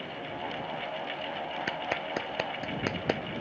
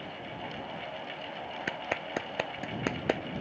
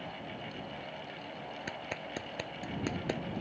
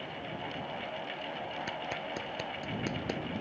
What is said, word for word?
(no speech)